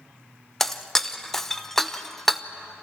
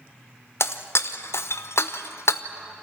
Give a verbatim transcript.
(no speech)